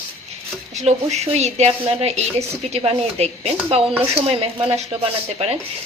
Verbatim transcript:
আসলে অবশ্যই ঈদে আপনারা এই রেসিপিটি বানিয়ে দেখবেন, বা অন্য সময় মেহমান আসলেও বানাতে পারেন।